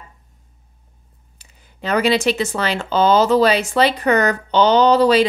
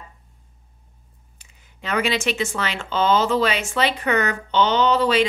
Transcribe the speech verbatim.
Now we're going to take this line all the way, slight curve, all the way to